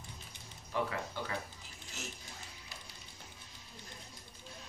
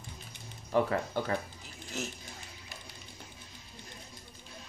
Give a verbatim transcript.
Okay, okay.